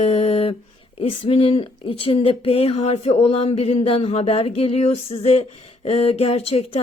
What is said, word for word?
Ee, isminin içinde P harfi olan birinden haber geliyor size. Ee, gerçekten